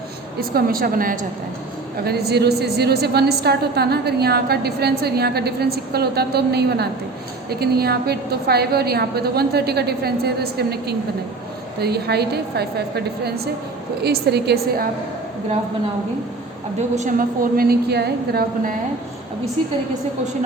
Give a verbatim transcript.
इसको हमेशा बनाया जाता है। अगर ज़ीरो से ज़ीरो से वन स्टार्ट होता ना, अगर यहाँ का डिफरेंस और यहाँ का डिफरेंस इक्वल होता तो हम नहीं बनाते, लेकिन यहाँ पे तो फाइव है और यहाँ पे तो वन थर्टी का डिफरेंस है, तो इसलिए हमने किंग बनाई। तो ये हाइट है, फाइव फाइव का डिफरेंस है। तो इस तरीके से आप ग्राफ बनाओगे। अब जो क्वेश्चन नंबर फोर मैंने किया है, ग्राफ बनाया है। अब इसी तरीके से क्वेश्चन